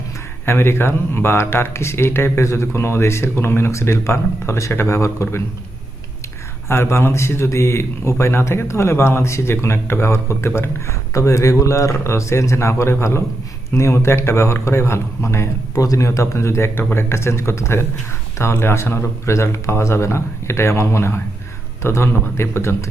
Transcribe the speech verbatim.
American বা Turkish এই টাইপের যদি কোনো দেশের কোনো মিনোক্সিডিল পান তাহলে সেটা ব্যবহার করবেন। আর বাংলাদেশি যদি উপায় না থাকে তাহলে বাংলাদেশি যে কোনো একটা ব্যবহার করতে পারেন, তবে রেগুলার চেঞ্জ না করে ভালো, নিয়মিত একটা ব্যবহার করাই ভালো। মানে প্রতিনিয়ত আপনি যদি একটার পর একটা চেঞ্জ করতে থাকেন তাহলে আশানুরূপ রেজাল্ট পাওয়া যাবে না, এটাই আমার মনে হয়। তো ধন্যবাদ এই পর্যন্ত।